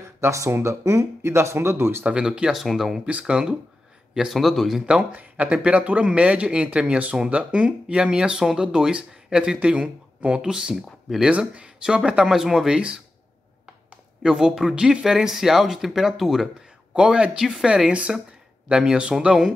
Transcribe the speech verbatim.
da sonda um e da sonda dois. Está vendo aqui a sonda um piscando e a sonda dois. Então, a temperatura média entre a minha sonda um e a minha sonda dois é trinta e um ponto cinco, beleza? Se eu apertar mais uma vez, eu vou para o diferencial de temperatura. Qual é a diferença da minha sonda um